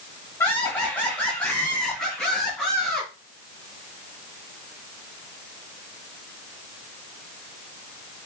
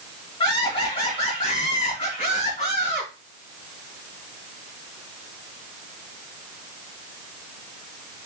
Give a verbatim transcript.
(no speech)